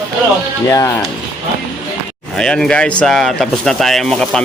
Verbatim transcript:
Yan. Ayan guys, uh, tapos na tayo makapamilya.